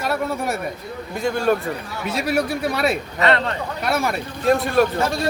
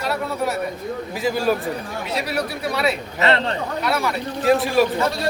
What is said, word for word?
কারা গণধোলাই দেয়? বিজেপির লোকজন। বিজেপির লোকজনকে মারে? হ্যাঁ। কারা মারে? টিএমসির লোকজন।